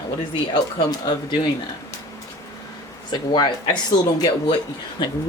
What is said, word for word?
What is the outcome of doing that? It's like, why? I still don't get what, like,